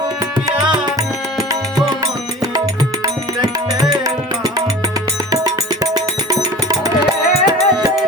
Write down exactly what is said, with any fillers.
(no speech)